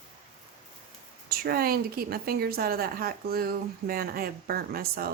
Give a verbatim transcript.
Trying to keep my fingers out of that hot glue. Man, I have burnt myself.